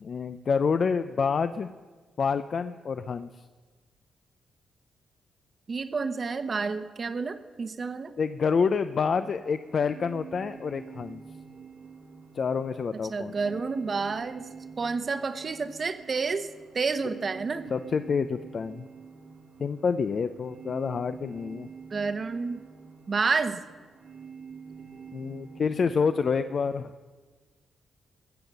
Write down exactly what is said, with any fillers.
गरुड़, बाज, फाल्कन और हंस। ये कौन सा है? बाल क्या बोला तीसरा वाला? एक गरुड़, बाज, एक फैल्कन होता है और एक हंस। चारों में से बताओ अच्छा, कौन? गरुड़, बाज, कौन सा पक्षी सबसे तेज तेज उड़ता है ना? सबसे तेज उड़ता है। सिंपल ही है तो, ज्यादा हार्ड भी नहीं है। गरुड़, बाज। फिर से सोच लो एक बार।